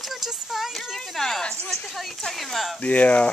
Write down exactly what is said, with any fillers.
Doing just fine. You're keeping right up. What the hell are you talking about? Yeah.